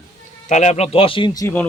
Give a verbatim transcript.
তাহলে আপনার দশ ইঞ্চি মনে